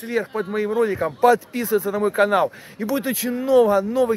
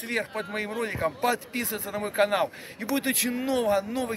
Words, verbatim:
вверх под моим роликом, подписываться на мой канал. И будет очень много новых